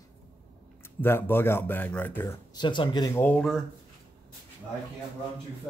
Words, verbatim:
that bug out bag right there. Since I'm getting older, I can't run too fast.